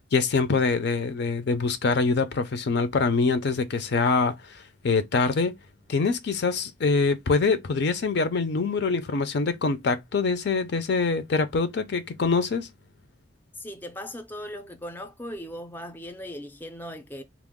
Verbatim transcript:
Ya es tiempo de, de, de, de buscar ayuda profesional para mí antes de que sea eh, tarde. ¿Tienes quizás, eh, puede, podrías enviarme el número, la información de contacto de ese, de ese terapeuta que, que conoces? Sí, te paso todos los que conozco y vos vas viendo y eligiendo el que